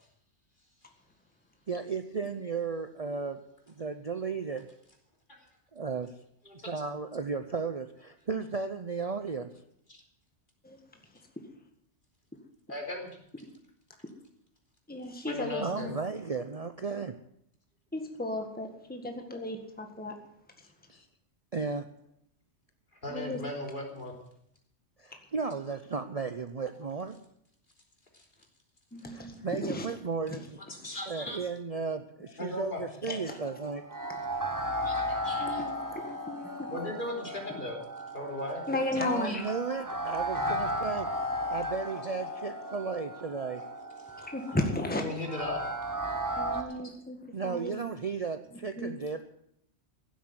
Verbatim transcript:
Yeah, it's in your, uh, the deleted uh, file of your photos. Who's that in the audience? Megan? Yeah, she's a little. Oh, Megan, okay. She's cool, but she doesn't really talk a lot. Yeah. My name is Megan Whitmore. No, that's not Megan Whitmore. Megan Whitmore is uh, in, uh, she's overseas, I think. What did you do with the chicken, though? Megan, no one knew it. I was going to say, I bet he's had Chick-fil-A today. Can we heat it up? No, you don't heat up chicken dip.